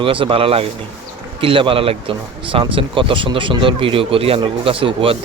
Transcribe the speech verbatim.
কাছে ভালো লাগেনি কিল্লা ভালো লাগতো না সানসেন কত সুন্দর সুন্দর ভিডিও করি আমার কাছে উপহার